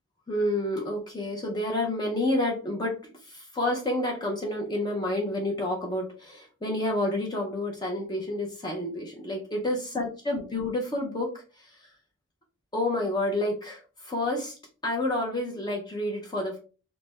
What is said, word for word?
Hmm, okay, so there are many that, but first thing that comes in in my mind when you talk about, when you have already talked about Silent Patient, is Silent Patient. Like, it is such a beautiful book. Oh my God, like, first I would always like to read it for the